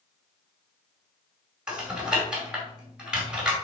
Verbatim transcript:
(no speech)